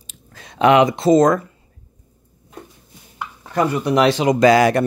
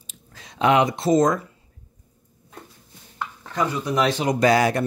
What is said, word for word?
Uh, the core comes with a nice little bag. I mean,